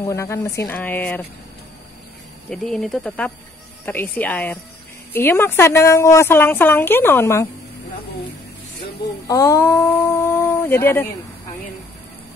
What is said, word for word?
menggunakan mesin air. Jadi ini tuh tetap terisi air. Iya maksa dengan gua selang-selang kia naon, Mang? Oh, jadi ada angin.